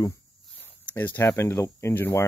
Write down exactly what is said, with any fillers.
is tap into the engine wire